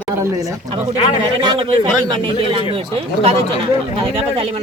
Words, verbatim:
நாங்கள் போய் சரி பண்ணிக்கலாம்